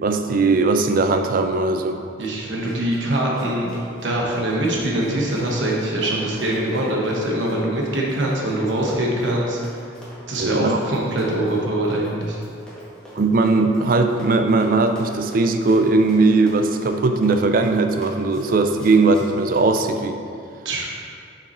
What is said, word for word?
was die was die in der Hand haben oder so. Ich wenn du die Karten da von den Mitspielern siehst, dann hast du eigentlich ja schon das Game gewonnen. Dann weißt du immer, wann du mitgehen kannst, wann du rausgehen kannst. Das wäre auch komplett overpowered eigentlich. Und man halt, man, man hat nicht das Risiko, irgendwie was kaputt in der Vergangenheit zu machen, so dass die Gegenwart nicht mehr so aussieht wie